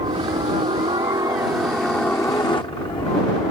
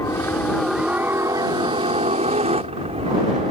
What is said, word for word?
(no speech)